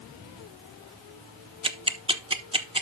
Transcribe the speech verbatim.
(no speech)